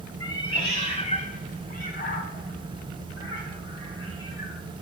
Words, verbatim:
(no speech)